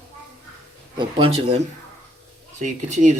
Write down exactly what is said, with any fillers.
a bunch of them. So you continue to